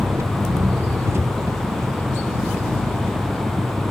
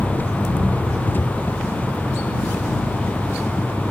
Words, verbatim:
(no speech)